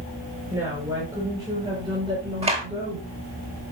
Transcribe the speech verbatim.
Now, why couldn't you have done that long ago?